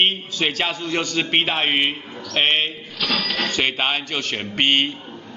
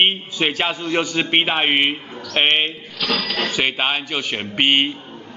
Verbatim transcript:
B， 所以加速就是 B 大于 A， 所以答案就选 B。